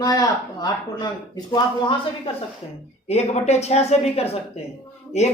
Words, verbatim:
आप आठ पूर्णांक, इसको आप वहां से भी कर सकते हैं, एक बटे छह से भी कर सकते हैं, एक